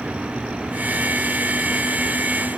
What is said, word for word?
(no speech)